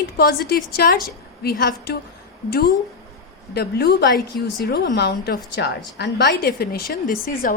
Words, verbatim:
positive charge, we have to do W by Q zero amount of charge, and by definition this is our